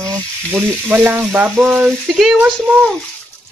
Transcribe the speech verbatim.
Walang bubble. Sige, wash mo.